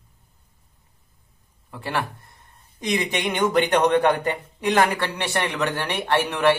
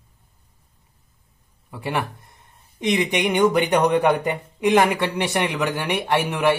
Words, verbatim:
ಓಕೆನಾ. ಈ ರೀತಿಯಾಗಿ ನೀವು ಬರಿತಾ ಹೋಗಬೇಕಾಗುತ್ತೆ. ಇಲ್ಲ ನಾನು ಕಂಟಿನ್ಯೂಷನ್ ಇಲ್ಲಿ ಬರೆದಿದ್ದೀನಿ ಐನೂರ